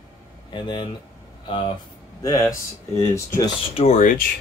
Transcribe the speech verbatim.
And then uh, this is just storage.